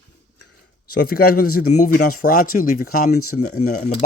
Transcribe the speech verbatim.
So if you guys want to see the movie Nosferatu, leave your comments in the, in the, in the